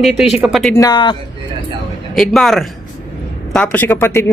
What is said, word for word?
Dito si kapatid na Edmar. Tapos si kapatid